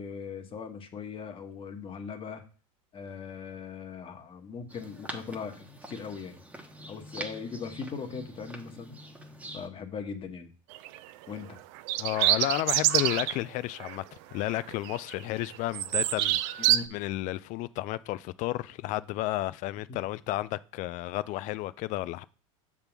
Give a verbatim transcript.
آآ سواء مشوية أو المُعلّبة آآ ممكن ممكن آكلها كتير أوي يعني، أو س بيبقى في طُرق كده بتتعمل مثلًا، فباحبها جدًا يعني. وأنت؟ آه، لأ أنا باحب الأكل الحرِش عامةً، اللي هي الأكل المصري الحرِش بقى من بدايةً إمم. من ال الفول والطعمية بتوع الفطار، لحد بقى فاهم أنت إمم. لو أنت عندك غدوة حلوة كده والّا ح